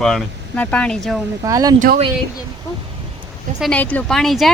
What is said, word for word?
પાણી મારે પાણી જવું મેં હાલો ને જોવે એવી તો છે ને એટલું પાણી જાય